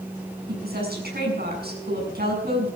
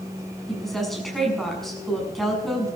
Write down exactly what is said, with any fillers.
He possessed a trade box full of calico